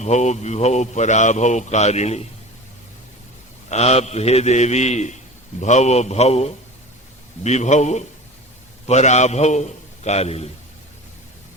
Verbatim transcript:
भव विभव पराभव कारिणी, आप हे देवी भव भव विभव पराभव कारिणी,